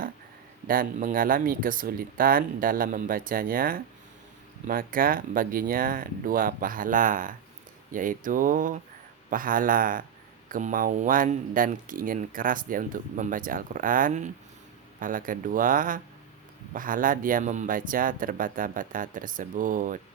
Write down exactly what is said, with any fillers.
dan mengalami kesulitan dalam membacanya, maka baginya dua pahala, yaitu pahala kemauan dan keinginan keras dia untuk membaca Al-Quran. Pahala kedua, pahala dia membaca terbata-bata tersebut.